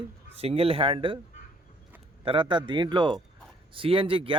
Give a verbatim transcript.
Single hand. తర్వాత దీంట్లో CNG gas